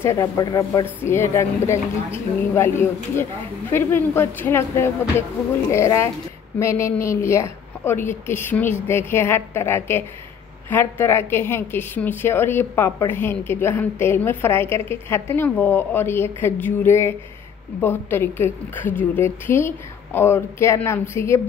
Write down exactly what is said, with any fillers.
रबड़ रबड़ सी है, रंग बिरंगी चीनी वाली होती है, फिर भी इनको अच्छा लग रहा है। वो देखो वो ले रहा है, मैंने नहीं लिया। और ये किशमिश देखे, हर तरह के हर तरह के हैं किशमिश है। और ये पापड़ हैं इनके, जो हम तेल में फ्राई करके खाते ना वो। और ये खजूरें, बहुत तरीके की खजूरें थी। और क्या नाम से, ये